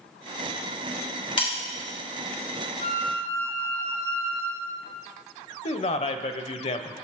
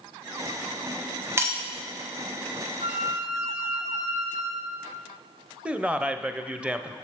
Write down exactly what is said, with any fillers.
Do not, I beg of you, dampen